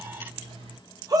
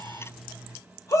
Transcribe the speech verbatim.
(no speech)